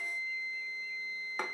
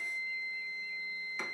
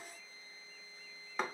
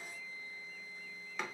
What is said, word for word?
(no speech)